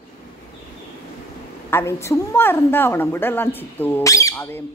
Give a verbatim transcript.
அவன் சும்மா இருந்தால் அவனை விடலாம் சித்து. அவன்